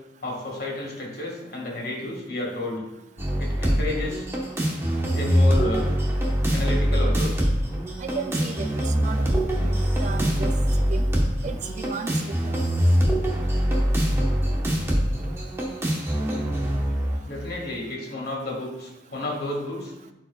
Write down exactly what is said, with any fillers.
of societal structures and the narratives we are told. It encourages a more uh, analytical approach. I can see that it's not uh, just skill, it demands different. Definitely, it's one of the books, one of those books